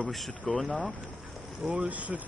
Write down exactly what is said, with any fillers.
We should go now, or we should